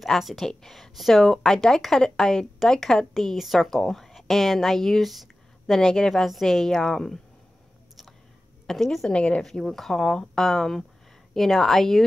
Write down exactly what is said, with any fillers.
acetate. So I die cut it, I die cut the circle, and I use the negative as a um I think it's the negative you would call um you know I use